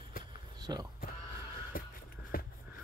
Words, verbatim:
So